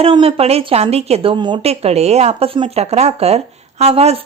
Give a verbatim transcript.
पैरों में पड़े चांदी के दो मोटे कड़े आपस में टकराकर आवाज